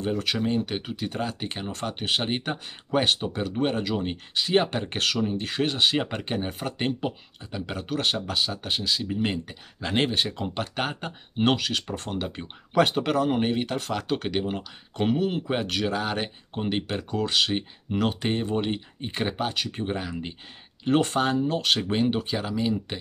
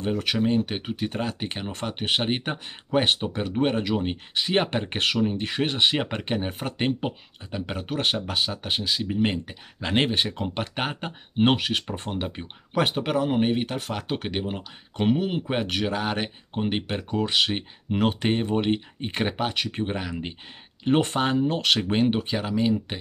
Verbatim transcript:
velocemente tutti i tratti che hanno fatto in salita, questo per due ragioni, sia perché sono in discesa, sia perché nel frattempo la temperatura si è abbassata sensibilmente, la neve si è compattata, non si sprofonda più. Questo però non evita il fatto che devono comunque aggirare con dei percorsi notevoli i crepacci più grandi. Lo fanno seguendo chiaramente